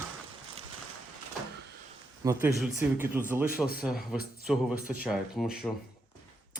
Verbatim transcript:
На тих жильців, які тут залишилися, цього вистачає, тому що